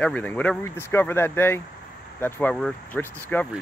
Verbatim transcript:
everything. Whatever we discover that day, that's why we're Rich Discoveries.